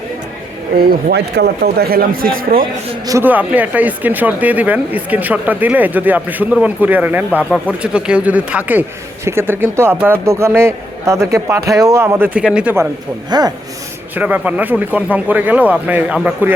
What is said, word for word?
এই হোয়াইট কালারটাও দেখাইলাম সিক্স প্রো। শুধু আপনি একটা স্ক্রিনশট দিয়ে দিবেন, স্ক্রিনশটটা দিলে যদি আপনি সুন্দরবন কুরিয়ারে নেন বা আপনার পরিচিত কেউ যদি থাকে সেক্ষেত্রে কিন্তু আপনার দোকানে তাদেরকে পাঠায়ও আমাদের থেকে নিতে পারেন ফোন, হ্যাঁ সেটা ব্যাপার না, উনি কনফার্ম করে গেলেও আপনি আমরা কুরিয়ার